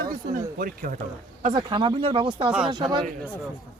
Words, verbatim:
পরীক্ষা হতে হবে। আচ্ছা, খানা পিনার ব্যবস্থা আছে না সবার?